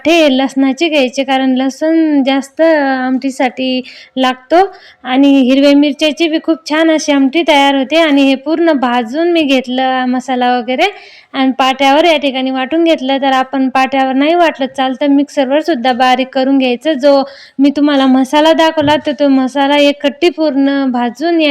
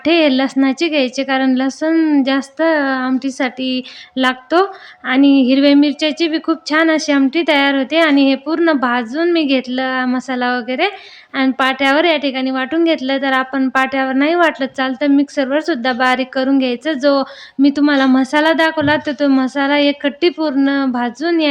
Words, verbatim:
ते लसणाचे घ्यायचे, कारण लसूण जास्त आमटीसाठी लागतो आणि हिरव्या मिरच्याची बी खूप छान अशी आमटी तयार होते. आणि हे पूर्ण भाजून मी घेतलं मसाला वगैरे आणि पाट्यावर या ठिकाणी वाटून घेतलं. तर आपण पाट्यावर नाही वाटलं चालतं, मिक्सरवर सुद्धा बारीक करून घ्यायचं. जो मी तुम्हाला मसाला दाखवला तर तो मसाला एक खट्टी पूर्ण भाजून